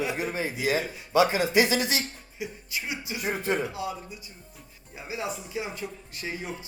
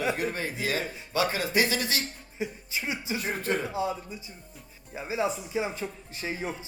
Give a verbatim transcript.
Özgür Bey diye. Bakınız tezinizi çürüttün. Çürütürüm. Anında çürüttün. Ya velhasıl Kerem çok şey yoktu.